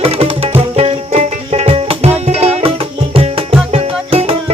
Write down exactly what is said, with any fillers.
(no speech)